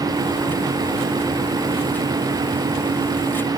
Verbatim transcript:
(no speech)